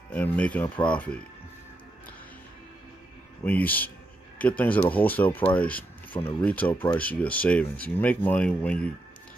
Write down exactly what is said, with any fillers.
and making a profit. When you get things at a wholesale price from the retail price, you get savings. You make money when you